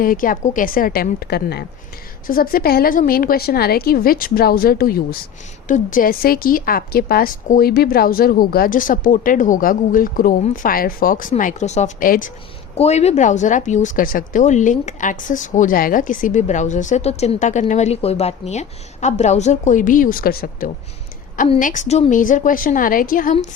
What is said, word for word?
है कि आपको कैसे अटेम्प्ट करना है। सो so, सबसे पहला जो मेन क्वेश्चन आ रहा है कि विच ब्राउज़र टू यूज़। तो जैसे कि आपके पास कोई भी ब्राउज़र होगा जो सपोर्टेड होगा, Google Chrome, Firefox, Microsoft Edge, कोई भी ब्राउज़र आप यूज़ कर सकते हो, लिंक एक्सेस हो जाएगा किसी भी ब्राउज़र से, तो चिंता करने वाली कोई बात नहीं है, आप ब्राउज़र कोई भी यूज़ कर सकते हो। अब नेक्स्ट जो मेजर क्वेश्चन आ रहा है कि हम